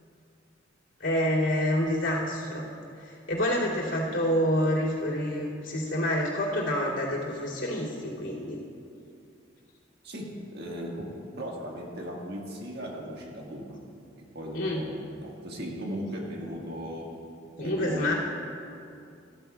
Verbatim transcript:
È un disastro. E voi l'avete fatto risistemare il cotto da, da dei professionisti, quindi. Sì, ehm, però solamente la pulizia è uscita tutta. E poi Mm. dopo, sì, comunque è venuto, è Comunque, venuto. sma-